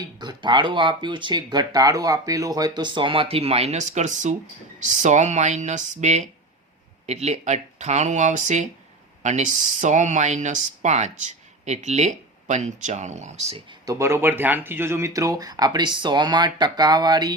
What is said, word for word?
ઘટાડો આપ્યો છે, ઘટાડો આપેલો હોય તો સો માંથી માઇનસ કરશું, સો માઇનસ બે એટલે અઠ્ઠાણું આવશે અને સો માઇનસ પાંચ એટલે પંચાણું આવશે. તો બરોબર ધ્યાનથી જોજો મિત્રો, આપણે સોમાં ટકાવારી